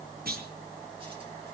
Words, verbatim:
(no speech)